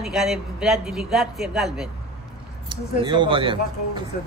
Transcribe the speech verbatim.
Care vrea delegație galben. Eu o variantă.